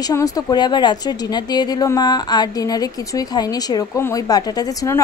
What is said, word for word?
এই সমস্ত করে আবার রাত্রে ডিনার দিয়ে দিল মা। আর ডিনারে কিছুই খাইনি সেরকম, ওই বাটাটা যে ছিল না